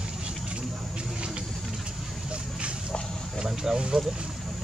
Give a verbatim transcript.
Kawan tahu